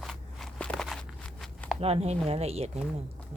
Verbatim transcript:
ร่อนให้เนื้อละเอียดนิดนึง